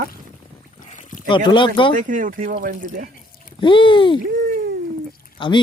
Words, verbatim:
অ তোলা ক দেখি উঠিব পাৰিম তেতিয়া